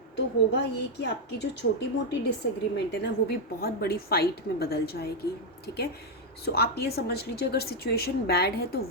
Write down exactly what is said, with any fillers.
तो होगा ये कि आपकी जो छोटी मोटी डिसएग्रीमेंट है ना वो भी बहुत बड़ी फाइट में बदल जाएगी, ठीक है। सो आप ये समझ लीजिए अगर सिचुएशन बैड है तो